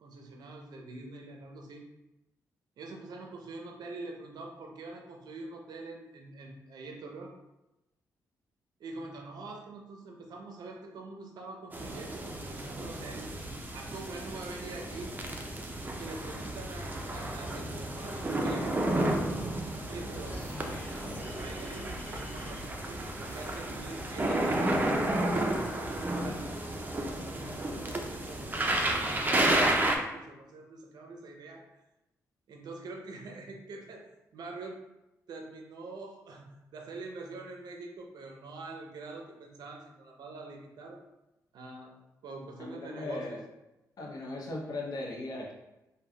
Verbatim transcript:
concesionados de Disney, algo así. Ellos empezaron a construir un hotel y le preguntaron por qué iban a construir un hotel en, en, en- ahí en Torreón. Y comentaron, no, es que nosotros empezamos a ver que todo el mundo estaba construyendo, construyendo hoteles. Algo bueno va a venir aquí. Y le preguntan a, a, a, y entonces, no sé dónde sacaron esa idea. Entonces creo que, que Marriott terminó de hacer la inversión en México, pero no al grado que pensaban, sino nada más la limitaron a, por A mí cuestiones no de negocios. me, a mí no me sorprendería